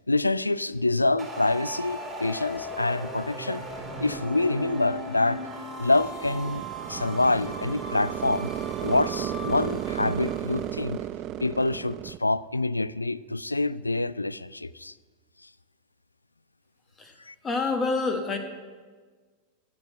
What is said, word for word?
Relationships deserve privacy, patience, and attention. If we remember that love can survive in platform, what's one habit you think people should stop immediately to save their relationships? Uh, well, I,